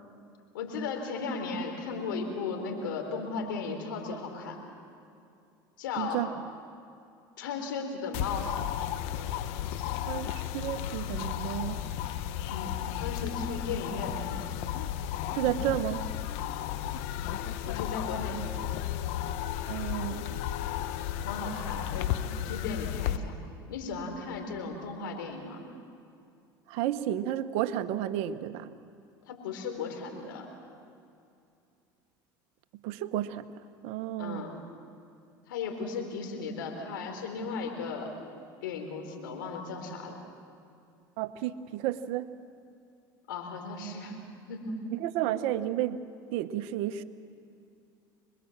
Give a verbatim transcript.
我记得前两年看过一部那个动画电影，超级好看，叫叫《穿靴子的猫》。穿靴子的猫。当时去电影院。是在这吗？不是在国内。嗯，很好看，我推荐你看一下。你喜欢看这种动画电影吗？还行，它是国产动画电影对吧？它不是国产的。不是国产的，哦。嗯，它也不是迪士尼的，它还是另外一个电影公司的，忘了叫啥了。啊，皮皮克斯。啊，好像是。皮克斯好像现在已经被迪迪士尼